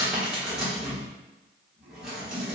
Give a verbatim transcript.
(no speech)